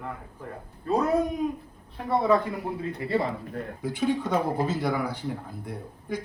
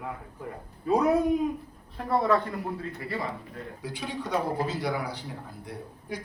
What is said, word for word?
할 거야. 요런 생각을 하시는 분들이 되게 많은데 매출이 크다고 법인 자랑을 하시면 안 돼요.